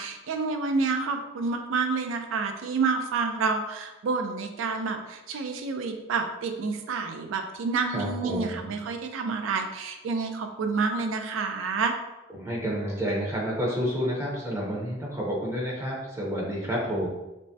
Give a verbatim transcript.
ยังไงวันเนี้ยขอบคุณมากๆเลยนะคะที่มาฟังเราบ่นในการแบบใช้ชีวิตแบบติดนิสัยแบบที่นั่งนครับผิ่งๆอะค่ะมไม่ค่อยได้ทำอะไรยังไงขอบคุณมากเลยนะคะผมให้กำลังใจนะครับแล้วก็สู้ๆนะครับสำหรับวันนี้ต้องขอขอบคุณด้วยนะครับสวัสดีครับผม